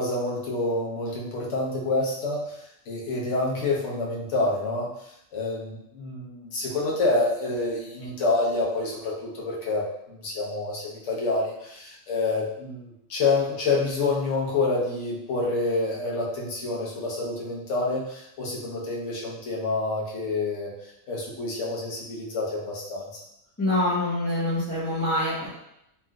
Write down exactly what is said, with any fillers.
Cosa molto molto importante questa, e ed è anche fondamentale, no, ehm, mhmm, secondo te, ehm, in Italia, poi soprattutto perché, mhmm, siamo siamo italiani, ehm, mhmm, c'è c'è bisogno ancora di porre, ehm, l'attenzione sulla salute mentale o secondo te invece è un tema che ehm, su cui siamo sensibilizzati abbastanza? No, non non saremo mai